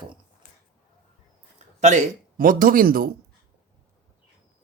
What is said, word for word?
তাহলে মধ্যবিন্দু